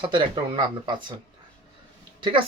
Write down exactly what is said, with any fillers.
সাথে একটা ওড়না আপনি পাচ্ছেন। ঠিক আছে।